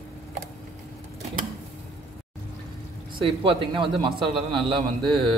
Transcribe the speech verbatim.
so இப்போ பார்த்திங்கன்னா வந்து மசாலாலாம் நல்லா வந்து